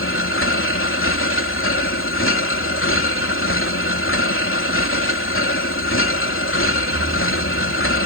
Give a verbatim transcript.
(no speech)